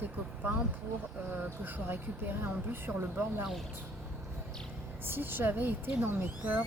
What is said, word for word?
Des copains pour euh, que je sois récupérée en bus sur le bord de la route. Si j'avais été dans mes peurs